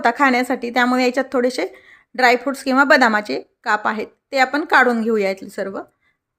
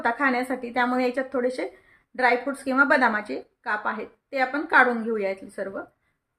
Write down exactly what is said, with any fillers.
होता खाण्यासाठी, त्यामुळे याच्यात थोडेसे ड्रायफ्रूट्स किंवा बदामाचे काप आहेत ते आपण काढून घेऊया यातले सर्व.